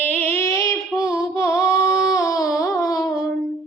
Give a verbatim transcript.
ভুবন